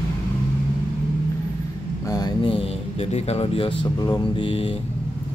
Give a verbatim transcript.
Nah ini, jadi kalau dia sebelum di